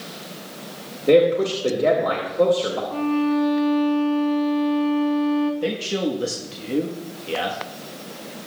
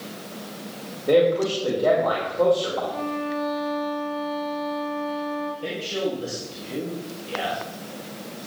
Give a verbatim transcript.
They have pushed the deadline closer. Think she'll listen to you? Yeah.